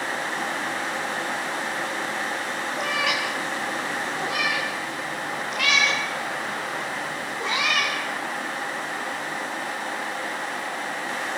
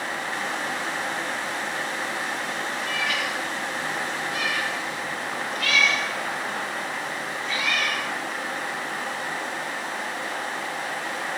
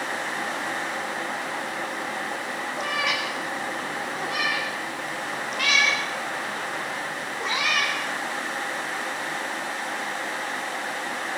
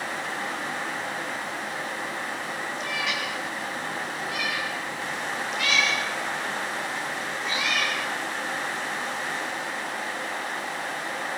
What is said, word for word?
(no speech)